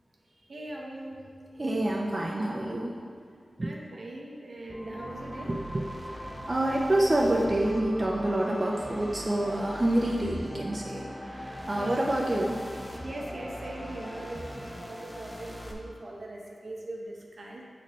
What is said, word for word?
Hey, how are you? Hey, I'm fine. How are you? I'm fine. And how was your day? Uh, it was a good day. We talked a lot about food, so a hungry day, we can say. Uh, what about Uh, you? yes, yes, same here. You know, I was also going through all the recipes we've discussed.